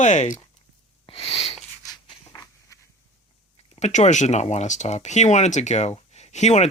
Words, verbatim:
Play. But George did not want to stop. He wanted to go. He wanted